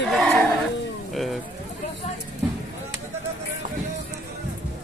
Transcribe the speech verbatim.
Evet.